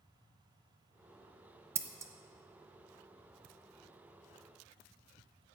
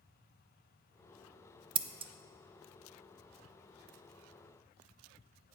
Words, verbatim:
(no speech)